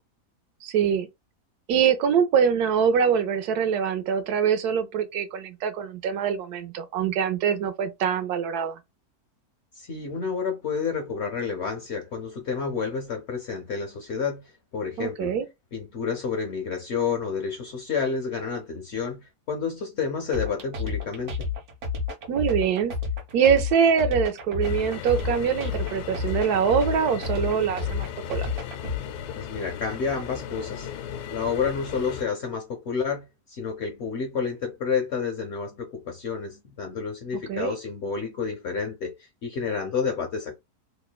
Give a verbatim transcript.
Sí. ¿Y cómo puede una obra volverse relevante otra vez solo porque conecta con un tema del momento, aunque antes no fue tan valorada? Sí, una obra puede recobrar relevancia cuando su tema vuelve a estar presente en la sociedad. Por ejemplo, Okey, pinturas sobre migración o derechos sociales ganan atención cuando estos temas se debaten públicamente. muy bien. ¿Y ese redescubrimiento cambia la interpretación de la obra o solo la hace más popular? Pues mira, cambia ambas cosas. La obra no solo se hace más popular, sino que el público la interpreta desde nuevas preocupaciones, dándole un Okey, significado simbólico diferente y generando debates.